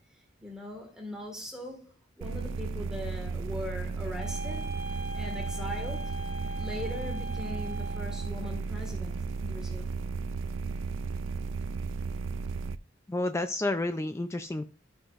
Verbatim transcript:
you know, and also one of the people that were arrested and exiled later became the first woman president in Brazil. Oh, that's a really interesting